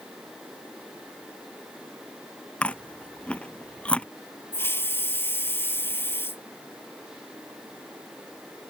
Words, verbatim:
(no speech)